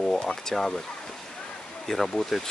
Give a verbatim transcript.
Октябрь и работает